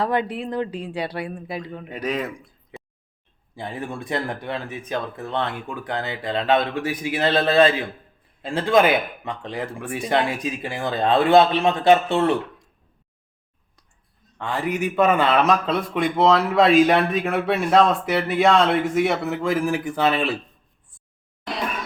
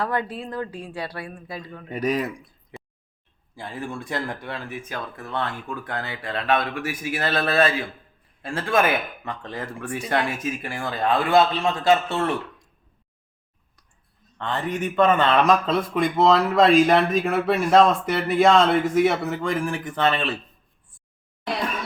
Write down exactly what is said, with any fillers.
ആ വടിയും തൊട്ടിയും ചേട്ടൻ അടിക്കൊണ്ട് ഞാനിത് കൊണ്ട് ചെന്നിട്ട് വേണം ചേച്ചി അവർക്കത് വാങ്ങി കൊടുക്കാനായിട്ട്. അല്ലാണ്ട് അവർ പ്രതീക്ഷിക്കുന്നതല്ല കാര്യം. എന്നിട്ട് പറയാം മക്കളെ അതും പ്രതീക്ഷിച്ചാണ് ചിരിക്കണേന്ന് പറയാം. ആ ഒരു വാക്കിൽ മക്കൾക്ക് അർത്ഥമുള്ളൂ. ആ രീതി പറ. നാളെ മക്കള് സ്കൂളിൽ പോകാൻ വഴിയിലാണ്ടിരിക്കണ ഒരു പെണ്ണിന്റെ അവസ്ഥയായിട്ട് എനിക്ക് ആലോചിക്കുക. അപ്പൊ നിനക്ക് വരുന്ന നിനക്ക് സാധനങ്ങള്